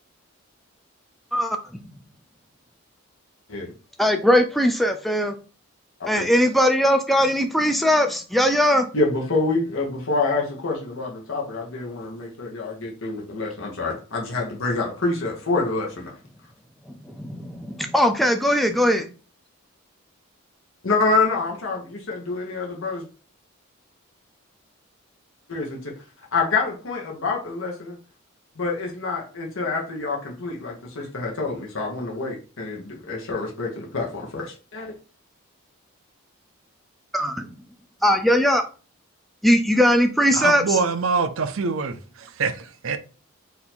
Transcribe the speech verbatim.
Yeah. All right, great precept, fam. Okay. And anybody else got any precepts? Yeah, yeah. Yeah. Before we, uh, before I ask a question about the topic, I did want to make sure y'all get through with the lesson. I'm sorry, I just had to bring out a precept for the lesson. Okay, go ahead, go ahead. No, no, no, no. I'm trying. You said do any other brothers? I got a point about the lesson, but it's not until after y'all complete, like the sister had told me. So I want to wait and, and show respect to the platform first. Uh, uh, yeah, yeah. You you got any precepts? Ah, boy, I'm out of fuel.